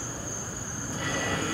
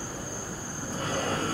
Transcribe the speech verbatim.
(no speech)